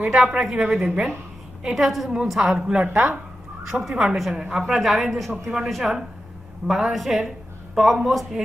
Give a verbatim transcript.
এটা আপনারা কীভাবে দেখবেন, এটা হচ্ছে মূল সার্কুলারটা শক্তি ফাউন্ডেশনের। আপনারা জানেন যে শক্তি ফাউন্ডেশন বাংলাদেশের টপ মোস্ট